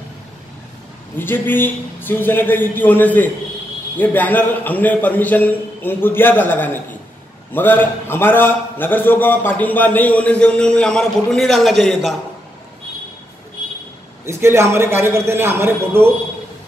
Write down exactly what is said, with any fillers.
BJP Shiv Sena का युति होने से ये बैनर हमने परमिशन उनको दिया था लगाने की, मगर हमारा नगर सेवक का पाटिंबा नहीं होने से उन्होंने हमारा फोटो नहीं डालना चाहिए था। इसके लिए हमारे कार्यकर्ता ने हमारे फोटो